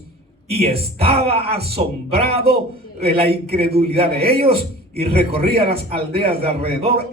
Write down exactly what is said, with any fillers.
y estaba asombrado de la incredulidad de ellos y recorría las aldeas de alrededor